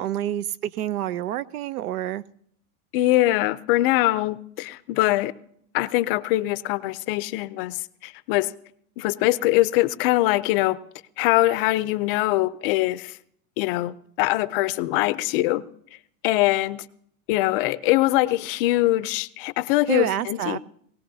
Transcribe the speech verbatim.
only speaking while you're working or Yeah, for now, but I think our previous conversation was was was basically it was it's kind of like, you know, how how do you know if, you know, that other person likes you? And, you know, it, it was like a huge I feel like it who was asked that? hinting.